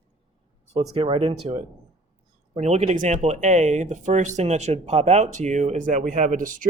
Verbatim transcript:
So let's get right into it. When you look at example A, the first thing that should pop out to you is that we have a distributed